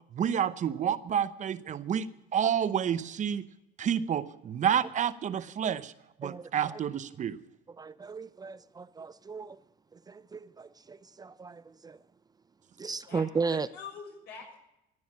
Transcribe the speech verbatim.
we are to walk by faith, and we always see people not after the flesh, but after the Spirit. For my very first podcast tour, presented by Chase Sapphire Reserve. So good.